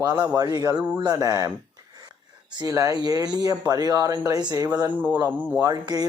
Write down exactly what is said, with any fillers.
பல வழிகள் உள்ளன. சில எளிய பரிகாரங்களை செய்வதன் மூலம் வாழ்க்கையில்